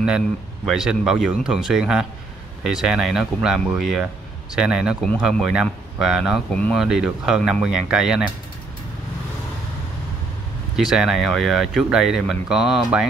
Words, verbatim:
nên vệ sinh bảo dưỡng thường xuyên ha. Thì xe này nó cũng là mười xe này nó cũng hơn mười năm và nó cũng đi được hơn năm mươi nghìn cây anh em. Chiếc xe này hồi trước đây thì mình có bán